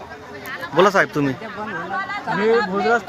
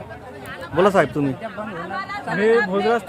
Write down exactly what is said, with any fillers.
बोला साहेब तुम्ही. मी भोजराज